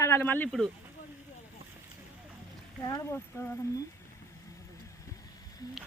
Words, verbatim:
మళ్ళీ ఇప్పుడు